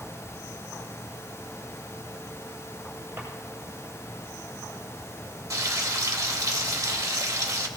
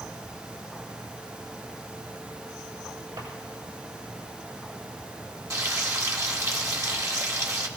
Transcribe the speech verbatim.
(no speech)